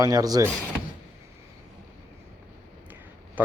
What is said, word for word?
Arz.